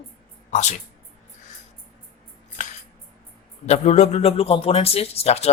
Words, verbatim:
আসে। W W W কম্পোনেন্টসের structure